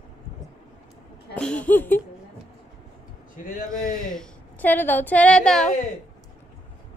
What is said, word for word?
ছেড়ে যাবে, ছেড়ে দাও ছেড়ে দাও।